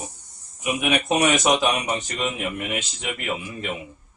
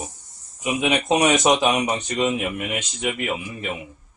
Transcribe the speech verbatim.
좀 전에 코너에서 따는 방식은 옆면에 시접이 없는 경우,